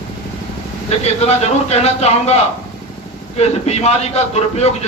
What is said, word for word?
लेकिन इतना जरूर कहना चाहूंगा कि इस बीमारी का दुरुपयोग